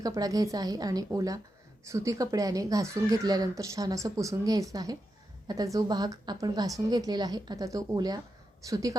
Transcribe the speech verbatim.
कपडा घ्यायचा आहे आणि ओला सुती कपड्याने घासून घेतल्यानंतर छान असं पुसून घ्यायचं आहे। आता जो भाग आपण घासून घेतलेला आहे आता तो ओल्या सुती